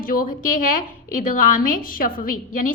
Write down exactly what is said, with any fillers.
जो के है इदगाम शफवी यानी